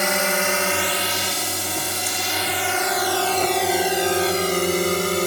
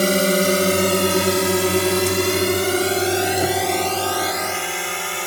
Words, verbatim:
(no speech)